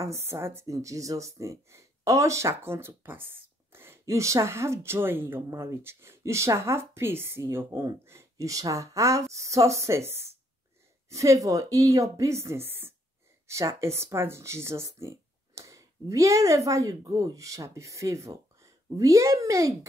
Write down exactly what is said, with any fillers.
answered in Jesus' name. All shall come to pass. You shall have joy in your marriage. You shall have peace in your home. You shall have success. Favor in your business shall expand in Jesus' name. Wherever you go, you shall be favored. Where men